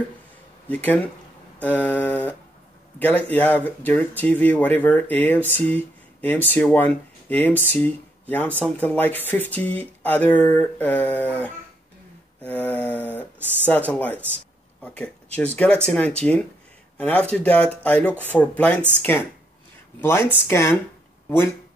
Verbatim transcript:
you can uh, Galaxy, you have DirecTV, whatever, A M C, A M C one, A M C. You have something like fifty other uh, uh, satellites. Okay, choose Galaxy nineteen, and after that I look for blind scan. Blind scan will